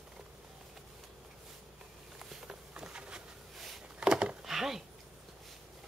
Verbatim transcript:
Hi.